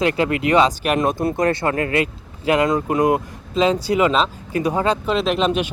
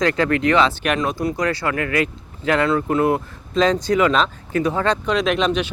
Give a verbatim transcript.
মাত্র একটা ভিডিও। আজকে আর নতুন করে স্বর্ণের রেট জানানোর কোনো প্ল্যান ছিল না, কিন্তু হঠাৎ করে দেখলাম যে